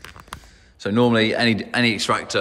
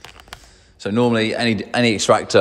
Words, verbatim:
So normally any any extractor